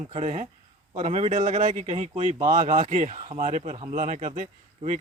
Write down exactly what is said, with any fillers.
हम खड़े हैं और हमें भी डर लग रहा है कि कहीं कोई बाघ आके हमारे पर हमला ना कर दे, क्योंकि